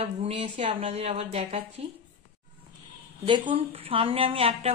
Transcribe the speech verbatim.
বুনে এসে আপনাদের আবার দেখাচ্ছি। দেখুন সামনে আমি একটা